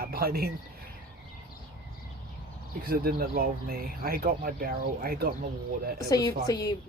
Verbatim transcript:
by then, because it didn't involve me. I had got my barrel, I had gotten the water. So you, fine. so you